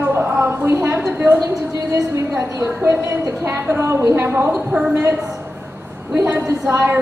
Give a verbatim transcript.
So, um, we have the building to do this. We've got the equipment, the capital. We have all the permits. We have desire.